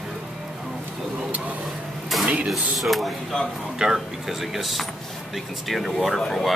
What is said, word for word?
The meat is so dark because I guess they can stay underwater for a while.